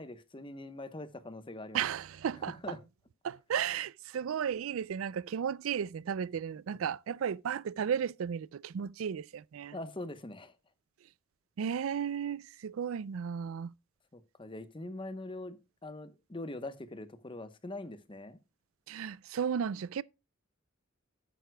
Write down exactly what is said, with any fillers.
で普通にににんまえ食べてた可能性があります。すごいいいですよ。なんか気持ちいいですね、食べてるの。なんかやっぱりバーって食べる人見ると気持ちいいですよね。あ、そうですね。えー、すごいなそっか、じゃあ一人前の料理、あの料理を出してくれるところは少ないんですね。あ。そうなんですよ。結